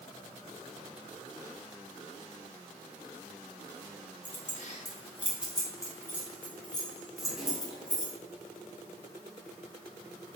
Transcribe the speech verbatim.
(no speech)